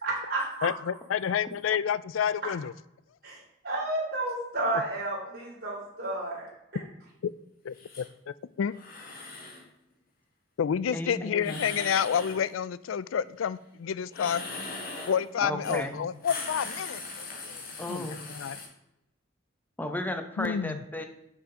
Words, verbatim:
Had, had to hang my legs out the side of the window. Oh, don't start, El. Please don't start. So we just sitting here and hanging out while we waiting on the tow truck to come get his car. Forty-five okay. minutes. Oh, forty-five minutes. Oh God. Well, we're gonna pray that they